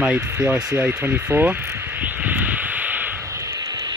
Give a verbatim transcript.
made for the I C A twenty-four.